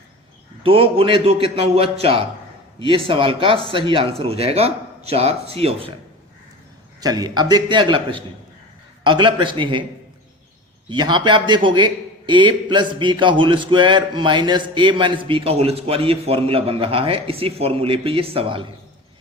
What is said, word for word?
दो गुने दो कितना हुआ, चार। ये सवाल का सही आंसर हो जाएगा चार, सी ऑप्शन। चलिए अब देखते हैं अगला प्रश्न। अगला प्रश्न है, यहां पे आप देखोगे a प्लस बी का होल स्क्वायर माइनस ए माइनस बी का होल स्क्वायर, ये फॉर्मूला बन रहा है। इसी फॉर्मूले पे ये सवाल है।